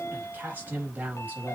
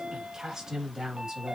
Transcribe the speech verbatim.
and cast him down so that